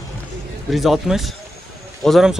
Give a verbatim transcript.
bir yuz oltmish. Bozor ham